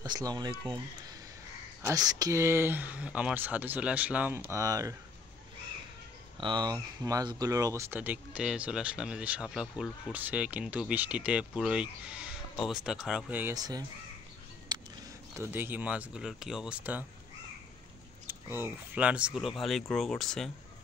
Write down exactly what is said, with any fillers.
আসসালামু আলাইকুম। আজকে আমার ছাদে চলে আসলাম আর মাছগুলোর অবস্থা দেখতে চলে আসলাম। এই যে শাপলা ফুল ফুটছে, কিন্তু বৃষ্টিতে পুরোই অবস্থা খারাপ হয়ে গেছে। তো দেখি মাছগুলোর কি অবস্থা। ও প্লান্টসগুলো ভালোই গ্রো করছে।